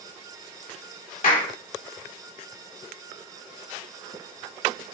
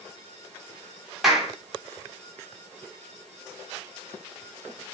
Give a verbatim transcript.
(no speech)